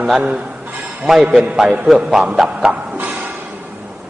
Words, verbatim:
นั้นไม่เป็นไปเพื่อความดับกรรม